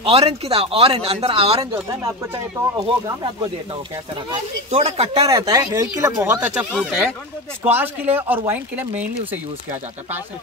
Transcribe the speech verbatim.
Orange की orange अंदर orange होता है। मैं आपको चाहिए तो होगा, मैं आपको देता हूँ कैसे रहता है। थोड़ा कट्टा रहता है, हेल्थ के लिए बहुत अच्छा फ्रूट है, स्क्वाश के लिए और वाइन के लिए मेनली उसे यूज किया जाता है।